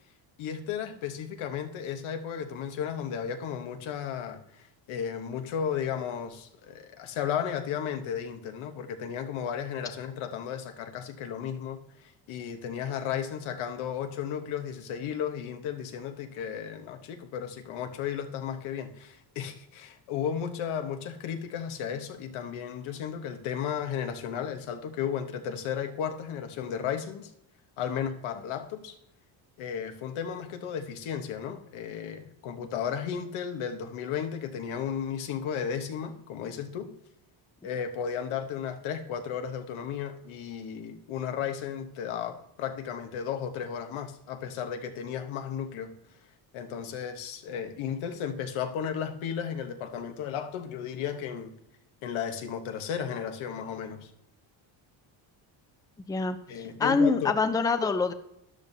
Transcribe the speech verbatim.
Y esta era específicamente esa época que tú mencionas donde había como mucha, eh, mucho, digamos, eh, se hablaba negativamente de Intel, ¿no? Porque tenían como varias generaciones tratando de sacar casi que lo mismo. Y tenías a Ryzen sacando ocho núcleos, dieciséis hilos, y Intel diciéndote que no, chico, pero si con ocho hilos estás más que bien. Hubo mucha- muchas críticas hacia eso, y también yo siento que el tema generacional, el salto que hubo entre tercera y cuarta generación de Ryzen, al menos para laptops, eh, fue un tema más que todo de eficiencia, ¿no? Eh, computadoras Intel del dos mil veinte que tenían un i cinco de décima, como dices tú, eh, podían darte unas tres cuatro horas de autonomía, y una Ryzen te da prácticamente dos o tres horas más, a pesar de que tenías más núcleos. Entonces, eh, Intel se empezó a poner las pilas en el departamento de laptop, yo diría que en, en la decimotercera generación más o menos. Ya. Eh, en Han cuanto, abandonado lo